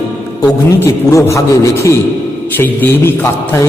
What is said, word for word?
অগ্নিকে পুরো ভাগে রেখে সেই দেবী কাত্যায়নী